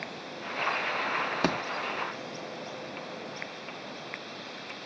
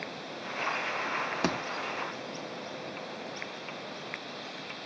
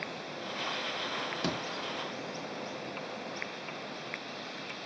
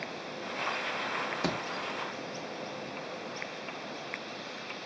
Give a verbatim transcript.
(no speech)